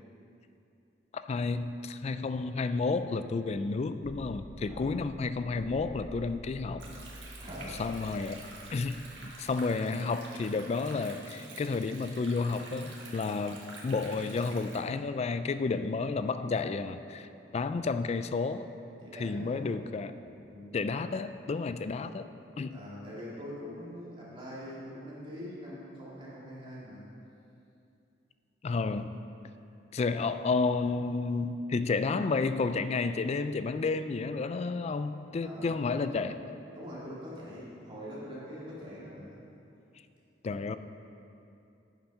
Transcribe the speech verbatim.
hai hai không hai mốt là tôi về nước đúng không, thì cuối năm hai không hai mốt là tôi đăng ký học. Xong rồi xong rồi học thì đợt đó là cái thời điểm mà tôi vô học á, là Bộ Giao thông Vận tải nó ra cái quy định mới là bắt chạy à, tám trăm cây số thì mới được à, chạy đát á, đúng rồi chạy đát á. À, tại vì tôi cũng apply, tôi cũng đăng ký năm không hai không hai hai mà. Ờ, rồi, ờ, ờ, thì chạy đát mà yêu cầu chạy ngày chạy đêm chạy ban đêm gì đó nữa đó không, chứ chứ không phải là chạy. Đúng rồi, tôi có chạy, hồi đó tôi đăng ký tôi có chạy đó mà. Trời ơi,